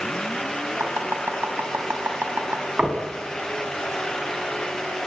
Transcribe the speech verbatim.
(no speech)